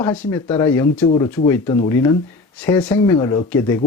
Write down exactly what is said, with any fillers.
하심에 따라 영적으로 죽어있던 우리는 새 생명을 얻게 되고